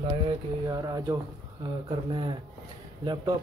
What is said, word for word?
लाया कि यार आ जाओ करना है लैपटॉप